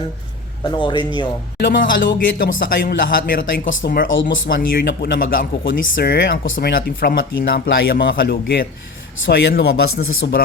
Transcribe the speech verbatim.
panoorin nyo. Hello mga kalugit, kamusta kayong lahat? Meron tayong customer, almost one year na po na mag-aangko ko ni sir. Ang customer natin from Matina, ang Playa mga kalugit. So ayan, lumabas na sa sobrang